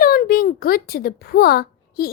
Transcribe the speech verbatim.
on being good to the poor, he